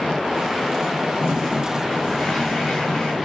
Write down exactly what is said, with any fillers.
(no speech)